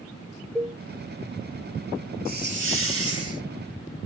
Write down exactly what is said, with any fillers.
(no speech)